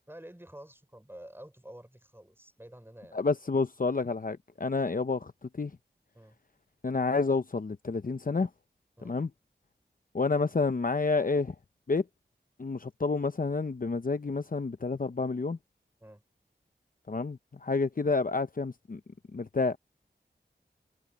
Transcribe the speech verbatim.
لا لقيت دي خلاص، شكرا بقى، اوت اوف اور دي خالص، بعيد عننا يعني. بس بص اقول لك على حاجه، انا يابا خطتي مم. ان انا عايز اوصل لل ثلاثين سنه. مم. تمام. وانا مثلا معايا ايه، بيت مشطبه مثلا بمزاجي مثلا ب ثلاثة اربعة مليون. مم. تمام، حاجه كده ابقى قاعد فيها مست... مرتاح.